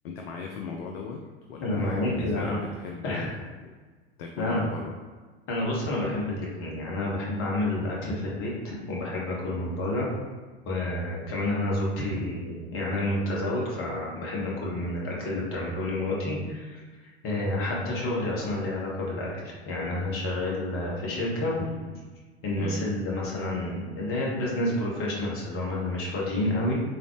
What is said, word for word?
أنت معايا في الموضوع دوّة أنا والّا معاك إن مثلًا أنا بتحب تاكل برّه؟ أنا أنا بُص، أنا باحب الاتنين، يعني أنا باحب أعمل أكل في البيت وباحب آكل من برّه، وكمان أنا زوجتي يعني أنا متزوج، فباحب آكل من الأكل اللي بتعمله لي مراتي. آآ حتى شغلي أصلًا ليه علاقة بالأكل، يعني أنا شغال في شركة. الناس إمم. اللي مثلًا اللي هي الbusiness professionals اللي هم اللي مش فاضيين أوي